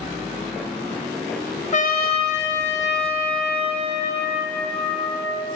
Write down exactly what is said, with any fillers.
(no speech)